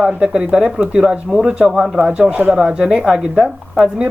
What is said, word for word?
ಅಂತ ಕರೀತಾರೆ. ಪೃಥ್ವಿರಾಜ್ ಮೂರು ಚೌಹಾಣ್ ರಾಜವಂಶದ ರಾಜನೇ ಆಗಿದ್ದ. ಅಜ್ಮೀರ್